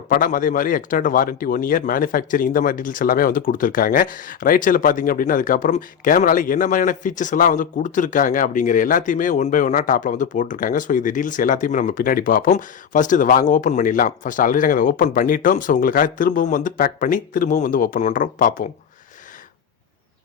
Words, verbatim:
படம் அதே மாதிரி extended warranty one year manufacturing இந்த மாதிரி டீட்டெயில்ஸ் எல்லாமே வந்து கொடுத்துருக்காங்க. ரைட் சைடில் பார்த்தீங்க அப்படின்னா அதுக்கப்புறம் கேமராவில் என்ன மாதிரியான ஃபீச்சர்ஸ் எல்லாம் வந்து கொடுத்துருக்காங்க அப்படிங்கிற எல்லாத்தையுமே ஒன் பை ஒன்னாக டாப்பில் வந்து போட்டிருக்காங்க. ஸோ இது டீல்ஸ் எல்லாத்தையுமே நம்ம பின்னாடி பார்ப்போம். ஃபர்ஸ்ட் இதை வாங்க ஓப்பன் பண்ணிடலாம். ஃபர்ஸ்ட் ஆல்ரெடி நாங்கள் அதை ஓப்பன் பண்ணிட்டோம். ஸோ உங்களுக்காக திரும்பவும் வந்து பேக் பண்ணி திரும்பவும் வந்து ஓப்பன் பண்ணுறோம், பார்ப்போம்.